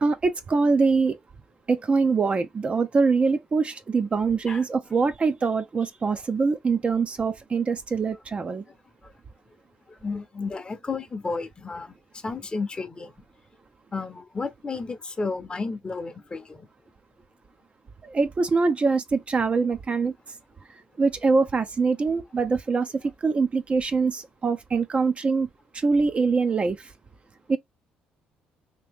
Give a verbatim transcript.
Uh, it's called The Echoing Void. The author really pushed the boundaries of what I thought was possible in terms of interstellar travel. Mm, the echoing void, huh? Sounds intriguing. Um, what made it so mind blowing for you? It was not just the travel mechanics, which were fascinating, but the philosophical implications of encountering truly alien life. It,